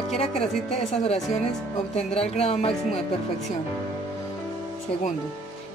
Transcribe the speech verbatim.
Cualquiera que recite esas oraciones obtendrá el grado máximo de perfección. Segundo,